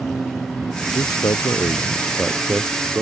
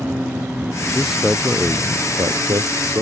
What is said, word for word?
This photo is quite close.